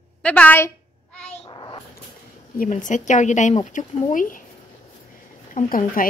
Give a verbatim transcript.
Bye bye. Bye. Giờ mình sẽ cho vô đây một chút muối. Không cần phải